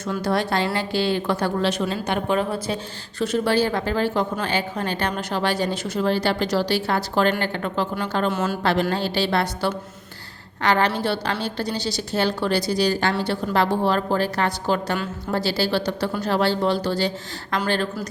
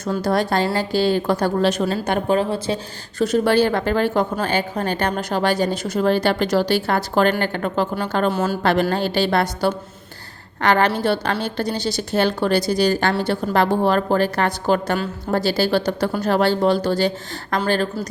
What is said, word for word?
শুনতে হয়। জানি না কে কথাগুলো শোনেন। তারপরে হচ্ছে শ্বশুরবাড়ি আর বাপের বাড়ি কখনো এক হয় না, এটা আমরা সবাই জানি। শ্বশুরবাড়িতে আপনি যতই কাজ করেন না কেন কখনো কারো মন পাবেন না, এটাই বাস্তব। আর আমি যত আমি একটা জিনিস এসে খেয়াল করেছি যে আমি যখন বাবু হওয়ার পরে কাজ করতাম বা যেটাই করতাম তখন সবাই বলতো যে আমরা এরকম